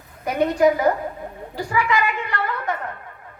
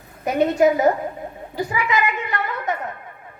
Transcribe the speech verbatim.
त्यांनी विचारलं, दुसरा कारागीर लावला होता का?